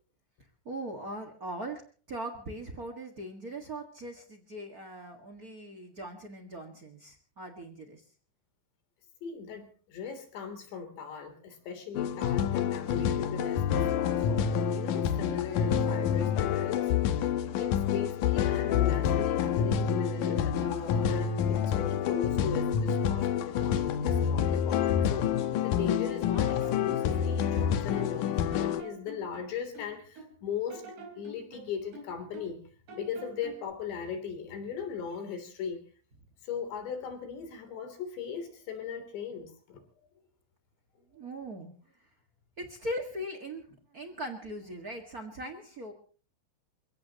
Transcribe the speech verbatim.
Oh, are all chalk-based powders dangerous, or just J, uh, only Johnson and Johnsons are dangerous? See, that risk comes from tall, especially tall contaminated with asbestos or, you know, similar fibrous minerals. It's basically a naturally occurring mineral, uh, and it's very close to asbestos deposit, asbestos deposit. So the danger is not exclusively in Johnson and Johnson. It is the largest and most litigated company because of their popularity and, you know, long history. So other companies have also faced similar claims. Oh, it still feel in, inconclusive, right? Some science show